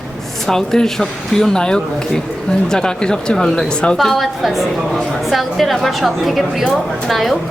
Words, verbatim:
সাউথের সবপ্রিয় নায়ক কে, যা কাকে সবচেয়ে ভালো লাগে? সাউথের ফাওয়াদ ফাসিল। সাউথের আমার সব থেকে প্রিয় নায়ক